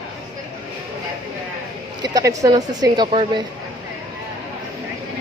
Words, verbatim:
Kita-kits na lang sa Singapore, be.